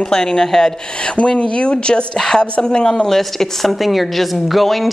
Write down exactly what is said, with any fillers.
planning ahead. When you just have something on the list, it's something you're just going